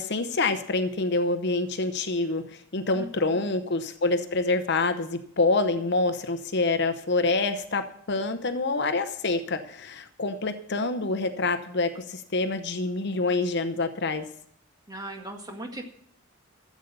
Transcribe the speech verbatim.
essenciais para entender o ambiente antigo. Então, Uhum. troncos, folhas preservadas e pólen mostram se era floresta, pântano ou área seca, completando o retrato do ecossistema de milhões de anos atrás. Ai, nossa, muito